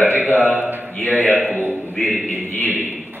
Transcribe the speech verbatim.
Katika njia ya kuhubiri Injili